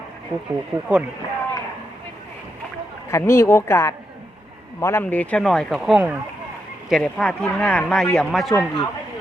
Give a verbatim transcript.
คู่คู่คู่คนขันมีโอกาสหมอลำเดชะหน่อยก็คงจะได้พาทีมงานมาเยี่ยมมาชมอีก